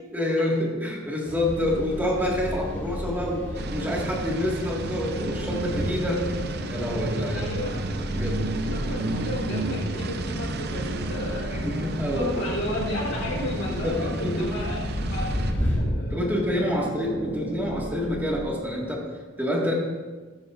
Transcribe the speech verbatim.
بالظبط، وتقعد بقى خايف على الكراسه بقى ومش عايز حد يلبسها الشنطه الجديده. يا لهوي. انت كنت بتنيموا على السرير، كنت بتنيموا على السرير مكانك اصلا، انت تبقى انت